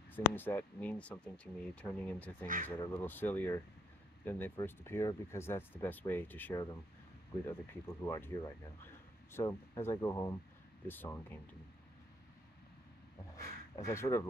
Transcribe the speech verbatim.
things that mean something to me turning into things that are a little sillier than they first appear, because that's the best way to share them with other people who aren't here right now. So as I go home, this song came to me. As I sort of